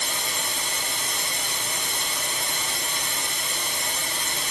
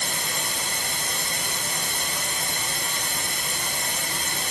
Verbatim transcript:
(no speech)